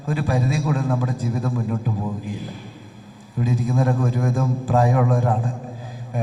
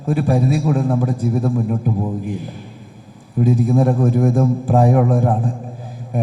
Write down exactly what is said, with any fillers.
ഒരു പരിധി കൂടെ നമ്മുടെ ജീവിതം മുന്നോട്ട് പോവുകയില്ല. ഇവിടെ ഇരിക്കുന്നവരൊക്കെ ഒരുവിധം പ്രായമുള്ളവരാണ്.